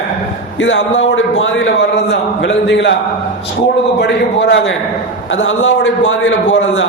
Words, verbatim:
இது அல்லாஹ்வுடைய பாதையில வர்றதுதான். விளங்குறீங்களா? ஸ்கூலுக்கு படிக்க போறாங்க, அது அல்லாஹ்வுடைய பாதையில போறதுதான்.